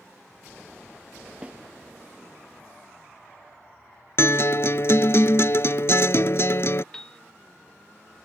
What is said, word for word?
(no speech)